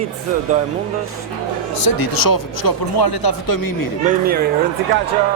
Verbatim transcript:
Do e mundësh? Se di, të shohim, shko, për mua le ta fitojmë i miri. Më i miri, rëndësika që